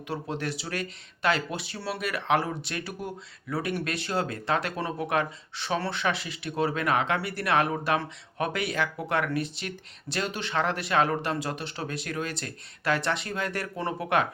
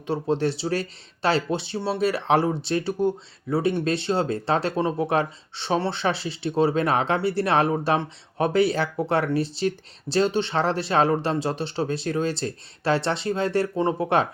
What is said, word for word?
উত্তরপ্রদেশ জুড়ে, তাই পশ্চিমবঙ্গের আলুর যেটুকু লোডিং বেশি হবে তাতে কোনো প্রকার সমস্যার সৃষ্টি করবে না। আগামী দিনে আলুর দাম হবেই এক প্রকার নিশ্চিত। যেহেতু সারা দেশে আলুর দাম যথেষ্ট বেশি রয়েছে, তাই চাষি ভাইদের কোনো প্রকার